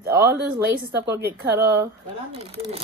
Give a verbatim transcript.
All this lace and stuff gonna get cut off. But I make sure